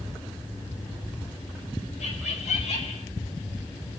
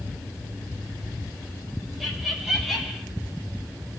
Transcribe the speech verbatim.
(no speech)